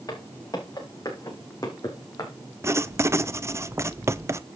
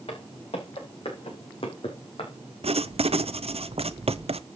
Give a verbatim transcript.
(no speech)